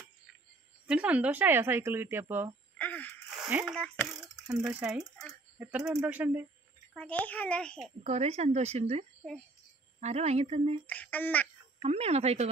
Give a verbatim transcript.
ഇതിന് സന്തോഷായോ സൈക്കിൾ കിട്ടിയപ്പോ? ഏ സന്തോഷായി? എത്ര സന്തോഷമുണ്ട്? കൊറേ സന്തോഷമുണ്ട്. ആരാ വാങ്ങി തന്നെ? അമ്മയാണോ സൈക്കിൾ?